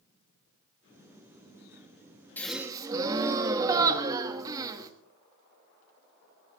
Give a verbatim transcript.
(no speech)